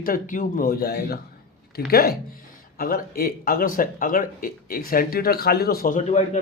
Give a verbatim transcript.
Metre cube में हो जाएगा। ठीक है, अगर ए, अगर अगर एक सेंटीमीटर खाली तो सौ से डिवाइड कर